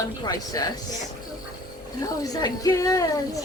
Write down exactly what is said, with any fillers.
Crisis. Oh, is that good?